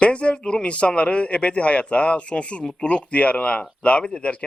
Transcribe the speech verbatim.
Benzer durum insanları ebedi hayata, sonsuz mutluluk diyarına davet ederken